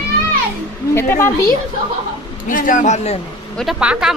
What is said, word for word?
খেতে পারবি? ওটা পাকা